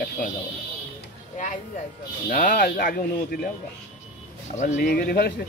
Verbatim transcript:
একসময় যাবো না, না আজ আগে অনুমতি নেব, আবার নিয়ে গেলে ফেলে